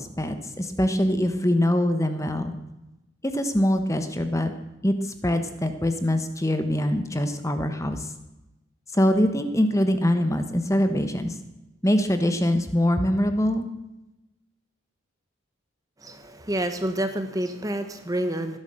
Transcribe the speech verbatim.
pets, especially if we know them well. It's a small gesture, but it spreads the Christmas cheer beyond just our house. So, do you think including animals in celebrations makes traditions more memorable? Yes, well, definitely pets bring an